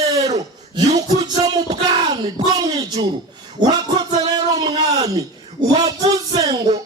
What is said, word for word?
rero yuko uja mu bwami bwo mwijuru. Urakoze rero mwami wavuze ngo